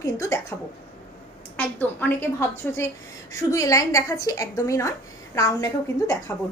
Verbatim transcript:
কিন্তু দেখাবো। একদম অনেকে ভাবছো যে শুধু এ লাইন দেখাচ্ছি, একদমই নয়, রাউন্ড নেকও কিন্তু দেখাবো।